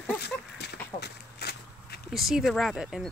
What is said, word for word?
You see the rabbit and